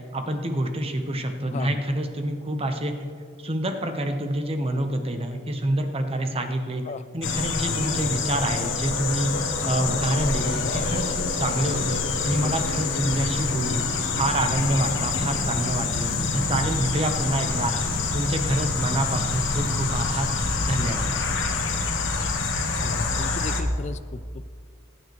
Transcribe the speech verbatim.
आपण ती गोष्ट शिकू शकतो. नाही हां. खरंच तुम्ही खूप असे सुंदर प्रकारे तुमचे जे मनोगत आहे ना, हे सुंदर प्रकारे सांगितले हां. आणि खरंच जे तुमचे विचार आहेत, जे तुम्ही अ, उदाहरण दिले, हे खरंच खूप चांगले होते आणि मला खरंच तुमच्याशी बोलून फार आनंद वाटला, फार चांगलं वाटलं. चालेल भेटूया पुन्हा एकदा. तुमचे खरंच मनापासून खूप खूप आभार. धन्यवाद. तुमचे देखील खरंच खूप खूप